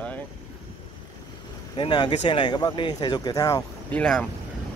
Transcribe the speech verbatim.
Đấy. Nên là cái xe này các bác đi thể dục thể thao, đi làm